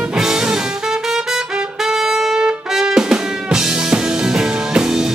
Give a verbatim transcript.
(no speech)